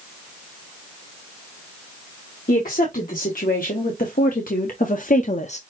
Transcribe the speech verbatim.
He accepted the situation with the fortitude of a fatalist.